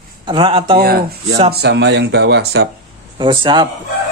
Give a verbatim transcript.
Ra atau ya, yang sap sama yang bawah sap. Oh, sap.